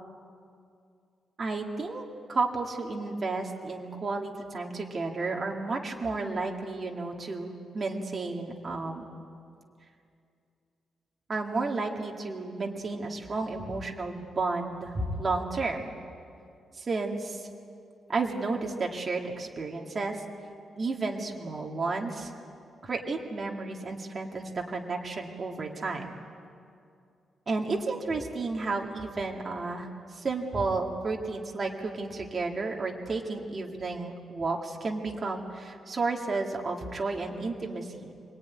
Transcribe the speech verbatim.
I think couples who invest in quality time together are much more likely, you know, to maintain um are more likely to maintain a strong emotional bond long term. Since I've noticed that shared experiences, even small ones, create memories and strengthens the connection over time. And it's interesting how even uh, simple routines like cooking together or taking evening walks can become sources of joy and intimacy.